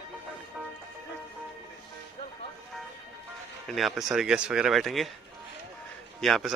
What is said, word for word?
And यहाँ पे सारे गेस्ट वगैरह बैठेंगे। यहाँ पे